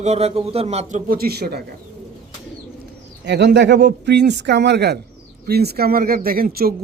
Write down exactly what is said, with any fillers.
গররা কবুতর মাত্র পঁচিশশো টাকা। এখন দেখাবো প্রিন্স কামারগার। প্রিন্স কামারগার দেখেন চোখ